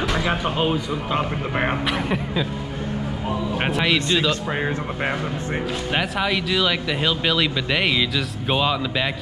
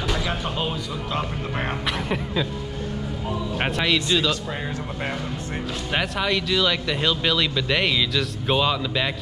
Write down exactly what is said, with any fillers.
I got the hose hooked up in the bathroom. That's how you do the sprayers in the bathroom. That's how you do like the hillbilly bidet. You just go out in the back.